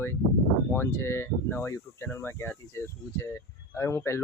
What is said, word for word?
કોણ છે, નવા યુટ્યુબ ચેનલમાં ક્યાંથી છે, શું છે. હવે હું પહેલો